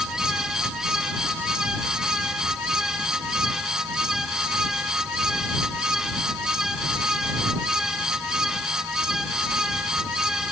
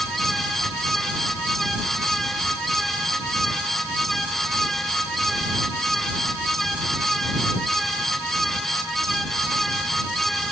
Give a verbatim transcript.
(no speech)